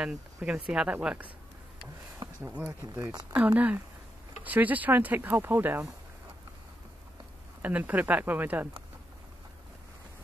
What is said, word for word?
and we're going to see how that works. It's not working, dudes. Oh no. Should we just try and take the whole pole down? And then put it back when we're done?